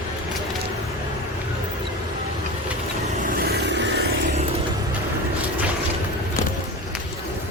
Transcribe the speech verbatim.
(no speech)